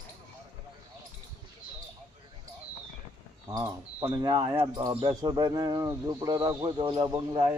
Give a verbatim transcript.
હા, પણ ત્યાં અહીંયા બેસરભાઈને ઝૂંપડે રાખવું હોય તો ઓલા બંગલા